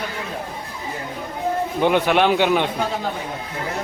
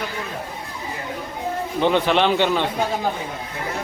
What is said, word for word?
बोलो सलाम करना उसको।